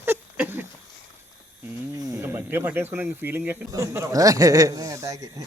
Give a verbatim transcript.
ఇంకా బట్టే పట్టేసుకున్నా ఫీలింగ్